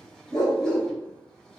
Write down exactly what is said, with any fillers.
(no speech)